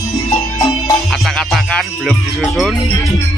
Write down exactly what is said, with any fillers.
acak-acakan belum disusun.